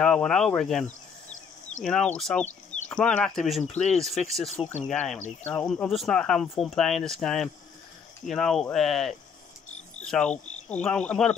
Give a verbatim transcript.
over and over again. You know, so come on, Activision, please fix this fucking game. Like, you know, I'm, I'm just not having fun playing this game. You know, uh, so I'm going, I'm going to